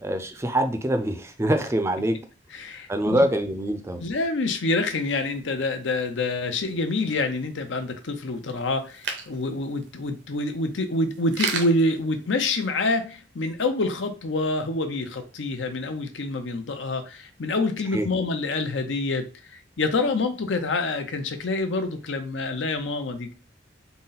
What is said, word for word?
آآ ش في حد كده بيرخّم عليك، فالموضوع كان جميل طبعًا. لأ مش بيرخّم يعني أنت ده ده ده شيء جميل يعني إن أنت يبقى عندك طفل وترعاه و و وت وت وت وت وت و وتمشّي معاه من أول خطوة هو بيخطّيها، من أول كلمة بينطقها، من أول كلمة صحيح. ماما اللي قالها ديّة، يا ترى مامته كانت ع كان شكلها إيه برضُك لمّا قال لها يا ماما دي؟